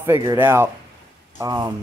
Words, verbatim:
figured out. Um,